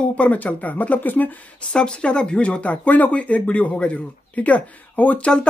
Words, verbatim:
ऊपर में चलता है, मतलब कि उसमें सबसे ज्यादा व्यूज होता है, कोई ना कोई एक वीडियो होगा जरूर, ठीक है, और वो चलता